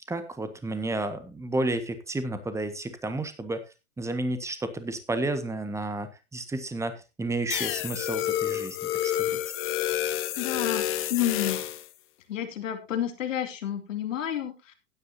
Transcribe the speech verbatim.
Как вот мне более эффективно подойти к тому, чтобы заменить что-то бесполезное на действительно имеющее смысл в этой жизни, так сказать? Да, м, я тебя по-настоящему понимаю.